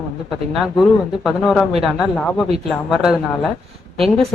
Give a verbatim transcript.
வந்து பார்த்தீங்கன்னா குரு வந்து பதினோராம் வீடான லாப வீட்டில் அமர்றதுனால எங்கே